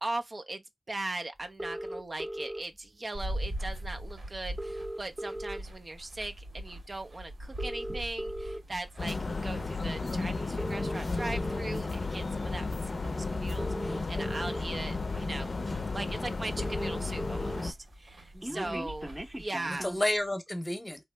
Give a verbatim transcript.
awful. It's bad. I'm not going to like it. It's yellow. It does not look good. But sometimes when you're sick and you don't want to cook anything, that's like go through the Chinese food restaurant drive-thru and get some of that with some, some noodles, and I'll eat it, you know, like it's like my chicken noodle soup almost. You so, yeah. It's a layer of convenience.